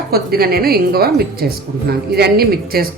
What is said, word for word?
కొద్దిగా నేను ఇంగువ మిక్స్ చేసుకుంటున్నాను. ఇదన్నీ మిక్స్ చేసుకు